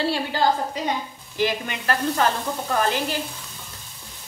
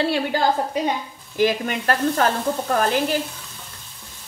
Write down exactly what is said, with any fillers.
धनिया भी डाल सकते हैं। एक मिनट तक मसालों को पका लेंगे।